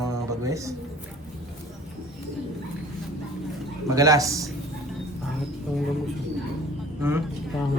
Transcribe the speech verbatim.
Mga bagwes. Magalas. Hmm?